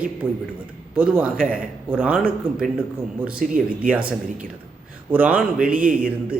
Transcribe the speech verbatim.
போய்விடுவது. பொதுவாக ஒரு ஆணுக்கும் பெண்ணுக்கும் ஒரு சிறிய வித்தியாசம் இருக்கிறது. ஒரு ஆண் வெளியே இருந்து